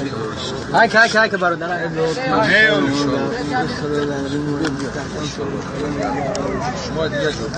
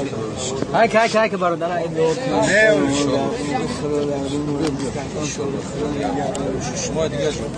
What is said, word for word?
Hay hay hay kabar dana. Ne olmuş?